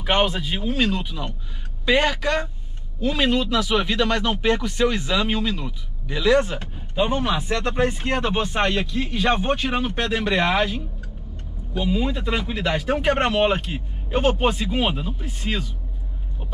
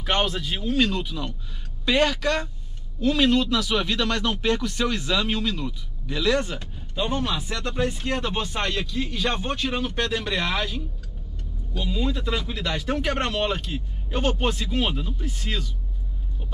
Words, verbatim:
por causa de um minuto, não. Perca um minuto na sua vida, mas não perca o seu exame em um minuto, beleza? Então vamos lá, seta para a esquerda, vou sair aqui e já vou tirando o pé da embreagem com muita tranquilidade. Tem um quebra-mola aqui, eu vou pôr segunda? Não preciso.